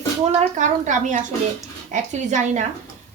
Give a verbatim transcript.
খোলার কারণটা আমি আসলে অ্যাকচুয়ালি জানি না,